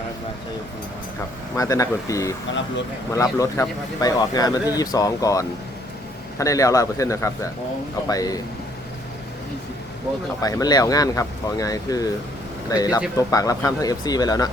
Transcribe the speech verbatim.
มาชัยภูมิครับมาแต่นักดนตรีมารับรถมารับรถครับไปออกงานวันที่ยี่สิบสองก่อนถ้าได้แล้วร้อยเปอร์เซ็นต์นะครับจะเอาไปเอาไปให้มันแล้วงานครับพอไงคือได้รับตัวปากรับคำทั้ง เอฟ ซี ไปแล้วนะ